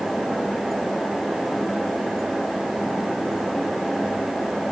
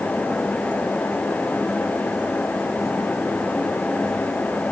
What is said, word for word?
(no speech)